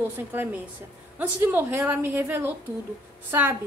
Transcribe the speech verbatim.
sem clemência. Antes de morrer, ela me revelou tudo, sabe?